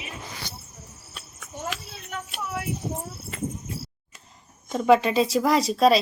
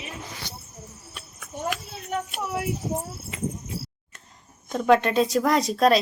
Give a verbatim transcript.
तर बटाट्याची भाजी करायची.